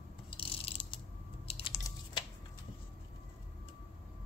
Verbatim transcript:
(no speech)